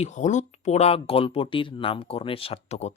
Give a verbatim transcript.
হলুদ পোড়া গল্পটির নামকরণের সার্থকতা।